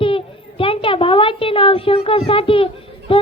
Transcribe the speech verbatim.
त्यांच्या भावाचे नाव शंकर साठे